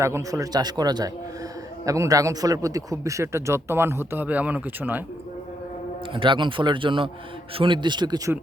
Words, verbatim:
Dragon ফলের চাষ করা যায় এবং ড্রাগন ফলের প্রতি খুব বেশি একটা যত্নবান হতে হবে এমনও কিছু নয়। ড্রাগন ফলের জন্য সুনির্দিষ্ট কিছু